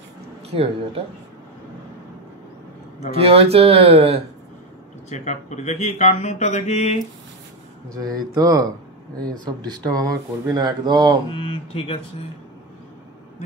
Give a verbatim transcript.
কি হয়েছে এটা কি হয়েছে চেক আপ করি দেখি কান্নুটা দেখি যে এই তো এই সব ডিস্টার্ব আমার করবি না একদম ঠিক আছে